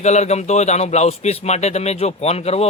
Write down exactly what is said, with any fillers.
colour ગમતો હોય તો આનો બ્લાઉઝ પીસ માટે તમે જો ફોન કરવો